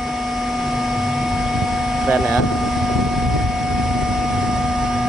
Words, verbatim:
Keren ya.